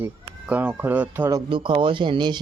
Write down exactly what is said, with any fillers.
ઘણો થોડોક દુખાવો છે નીચે